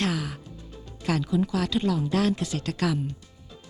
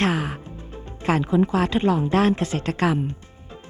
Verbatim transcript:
การค้นคว้าทดลองด้านเกษตรกรรม